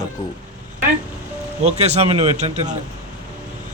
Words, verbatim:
okay స్వామి, నువ్వు ఎట్లంటే